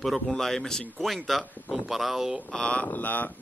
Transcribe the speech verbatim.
pero con la eme cincuenta comparado a la